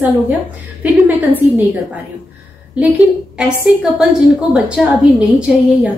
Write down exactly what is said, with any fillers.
साल हो गया फिर भी मैं कंसीव नहीं कर पा रही हूँ। लेकिन ऐसे कपल जिनको बच्चा अभी नहीं चाहिए या